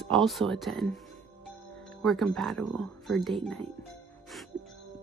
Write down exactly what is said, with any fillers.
Also a ten. We're compatible for date night.